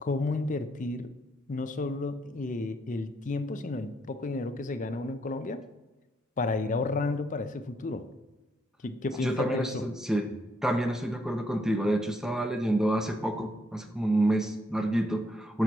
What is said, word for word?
cómo invertir no solo eh, el tiempo, sino el poco dinero que se gana uno en Colombia para ir ahorrando para ese futuro. ¿Qué, qué Sí, yo piensas de también estoy, esto? sí, también estoy de acuerdo contigo. De hecho, estaba leyendo hace poco, hace como un mes larguito,